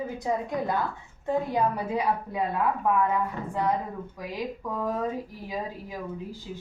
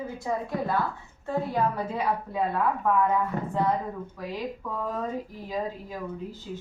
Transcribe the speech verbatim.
विचार केला तर यामध्ये आपल्याला बारा हजार रुपये पर इयर एवढी